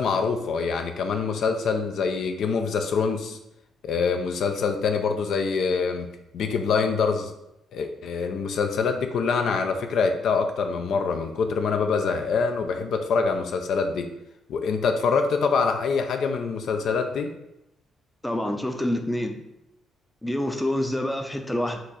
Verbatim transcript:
معروفة يعني، كمان مسلسل زي جيم اوف ذا ثرونز، مسلسل تاني برضو زي بيكي بلايندرز. المسلسلات دي كلها انا على فكرة عدتها اكتر من مرة من كتر ما انا ببقى زهقان وبحب اتفرج على المسلسلات دي. وانت اتفرجت طبعا على اي حاجة من المسلسلات دي؟ طبعا شفت الاتنين. جيم اوف ثرونز ده بقى في حتة لوحده.